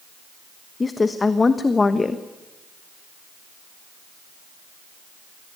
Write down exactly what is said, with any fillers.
Eustace, I want to warn you.